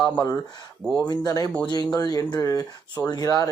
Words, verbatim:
கோவிந்தனை பூஜையுங்கள் என்று சொல்கிறார்.